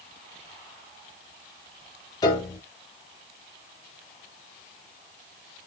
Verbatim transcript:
(no speech)